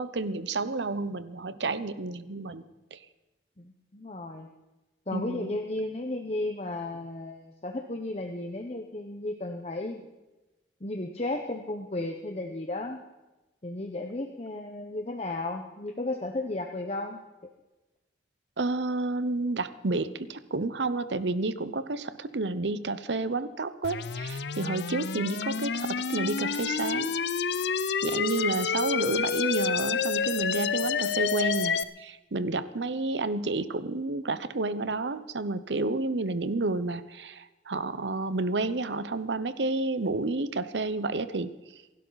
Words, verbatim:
kinh nghiệm sống lâu hơn mình, họ trải nghiệm nhiều hơn mình. Đúng rồi. Còn ví dụ như Nhi, nếu như Nhi mà sở thích của Nhi là gì, nếu như khi Nhi cần phải, Nhi bị stress trong công việc hay là gì đó, thì Nhi giải quyết uh, như thế nào? Nhi có cái sở thích gì đặc biệt không? Ờ, đặc biệt thì chắc cũng không đâu, tại vì Nhi cũng có cái sở thích là đi cà phê quán cóc á. Thì hồi trước thì Nhi có cái sở thích là đi cà phê sáng, dạng như là sáu rưỡi bảy giờ, xong cái mình ra cái quán cà phê quen nè, mình gặp mấy anh chị cũng là khách quen ở đó, xong rồi kiểu giống như là những người mà họ mình quen với họ thông qua mấy cái buổi cà phê như vậy á, thì